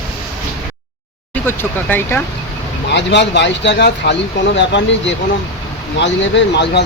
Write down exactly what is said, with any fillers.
কি করছো কাকা এটা? মাছ ভাত বাইশ টাকা, থালি কোনো ব্যাপার নেই, যে কোনো মাছ নেবে মাছ ভাত